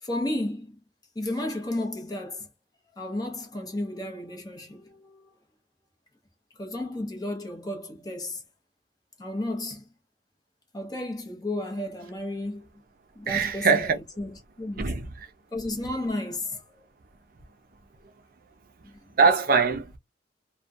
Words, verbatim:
For me, if a man should come up with that, I will not continue with that relationship. Because don't put the Lord your God to test. I will not. I'll tell you to go ahead and marry that person that you think. Please. Because it's not nice. That's fine.